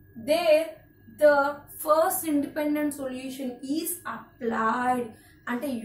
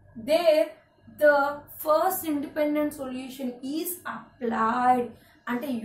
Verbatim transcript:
there the first independent solution is applied. అంటే